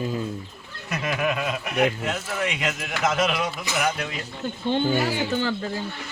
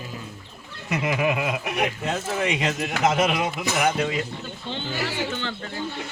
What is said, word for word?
তোমার